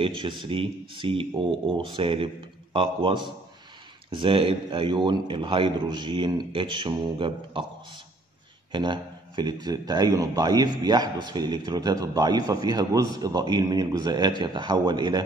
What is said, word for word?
اتش ثلاثة سي او او سالب أقوس زائد أيون الهيدروجين اتش موجب أقوس. هنا في التأين الضعيف بيحدث في الإلكترودات الضعيفة فيها جزء ضئيل من الجزيئات يتحول إلى